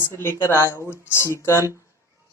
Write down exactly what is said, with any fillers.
से लेकर आया हूँ चिकन